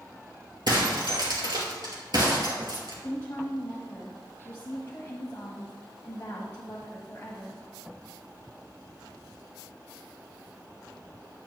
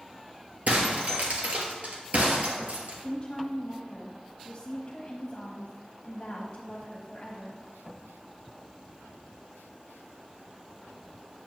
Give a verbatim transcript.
King Charming met her, received her in his arms, and vowed to love her forever.